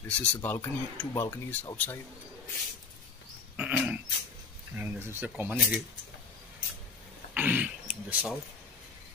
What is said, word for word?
This is the balcony, two balconies outside. And this is the common area in the south.